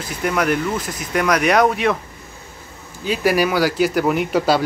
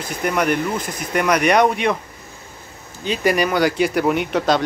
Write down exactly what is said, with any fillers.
sistema de luces, sistema de audio, y tenemos aquí este bonito tablero.